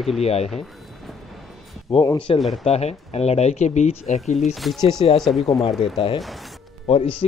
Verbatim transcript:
के लिए आए हैं। वो उनसे लड़ता है। लड़ाई के बीच अकीलिस पीछे से आ सभी को मार देता है और इसी